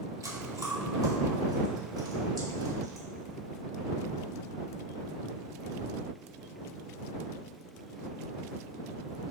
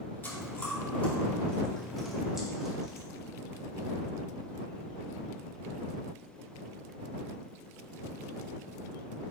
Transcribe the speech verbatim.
(no speech)